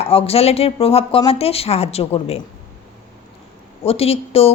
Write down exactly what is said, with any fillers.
অক্সালেটের প্রভাব কমাতে সাহায্য করবে। অতিরিক্ত